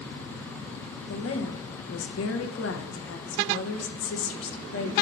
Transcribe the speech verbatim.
Helena was very glad to have his brothers and sisters to play with.